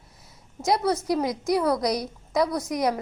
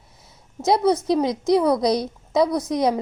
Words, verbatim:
जब उसकी मृत्यु हो गई तब उसे